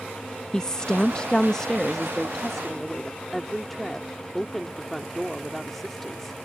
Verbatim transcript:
He stamped down the stairs as though testing the weight of every tread, opened the front door without assistance,